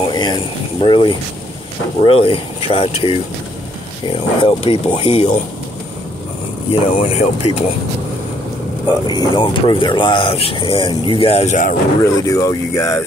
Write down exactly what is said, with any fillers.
and really, really try to, you know, help people heal, you know, and help people, uh, you know, improve their lives. And you guys, I really do owe you guys.